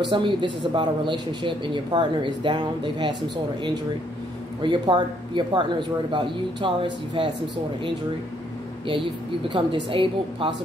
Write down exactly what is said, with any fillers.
For some of you, this is about a relationship and your partner is down. They've had some sort of injury. Or your part, your partner is worried about you, Taurus. You've had some sort of injury. Yeah, you've, you've become disabled, possibly.